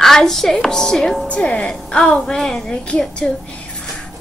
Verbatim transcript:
I shapeshifted. Oh man, they're cute too.